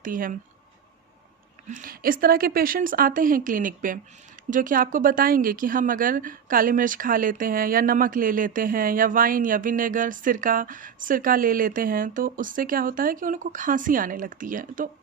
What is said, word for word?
है। इस तरह के पेशेंट्स आते हैं क्लिनिक पे जो कि आपको बताएंगे कि हम अगर काली मिर्च खा लेते हैं या नमक ले लेते हैं या वाइन या विनेगर सिरका सिरका ले लेते हैं तो उससे क्या होता है कि उनको खांसी आने लगती है। तो